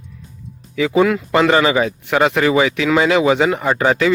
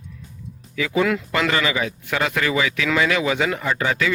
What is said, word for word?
एकूण पंधरा नग आहेत. सरासरी वय तीन महिने, वजन अठरा ते